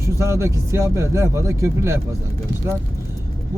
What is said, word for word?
Şu sağdaki siyah beyaz levhada köprü levhası arkadaşlar.